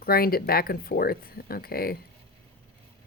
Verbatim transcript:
grind it back and forth. Okay.